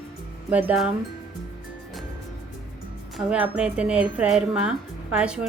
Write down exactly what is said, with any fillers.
બદામ. હવે આપણે તેને એર ફ્રાયરમાં પાંચ